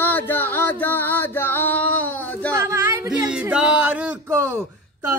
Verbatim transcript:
आजा आजा आजा आजा दीदार को